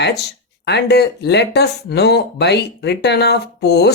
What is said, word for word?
and let us know by return of post